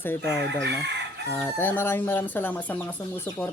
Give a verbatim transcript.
Sa ito idol, no? At uh, maraming maraming salamat sa mga sumusuporta